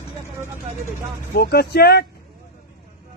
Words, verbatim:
Focus check.